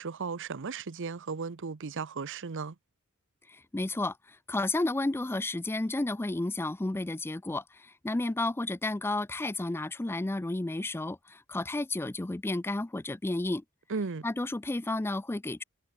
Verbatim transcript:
之后什么时间和温度比较合适呢？没错，烤箱的温度和时间真的会影响烘焙的结果。那面包或者蛋糕太早拿出来呢，容易没熟；烤太久就会变干或者变硬。嗯，大多数配方呢会给出